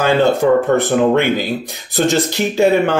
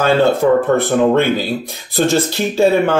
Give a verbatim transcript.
sign up for a personal reading. So just keep that in mind.